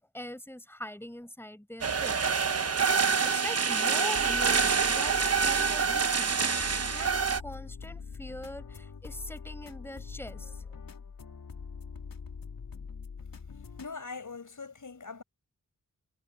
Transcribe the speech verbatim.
else is hiding inside their kids. It's like no knows what's in everything, and constant fear is sitting in their chests. No, I also think about